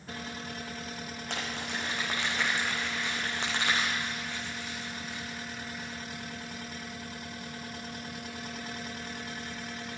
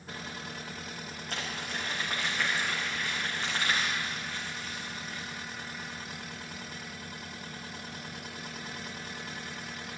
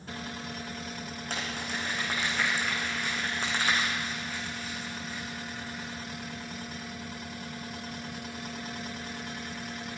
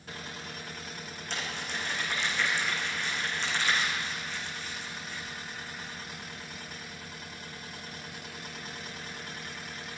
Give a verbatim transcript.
(no speech)